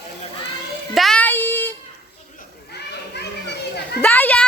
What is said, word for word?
Dai! Dai!